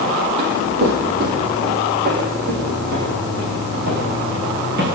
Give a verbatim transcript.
(no speech)